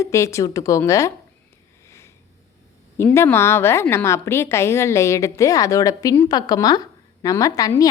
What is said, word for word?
தேய்ச்சி விட்டுக்கோங்க. இந்த மாவை நம்ம அப்படியே கைகளில் எடுத்து அதோட பின்பக்கமாக நம்ம தண்ணி